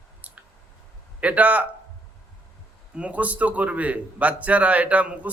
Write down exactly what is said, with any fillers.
এটা মুখস্থ করবে বাচ্চারা, এটা মুখস্থ